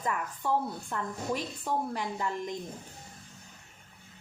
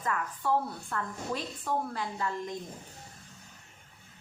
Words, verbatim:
จากส้มซันควิกส้มแมนดาริน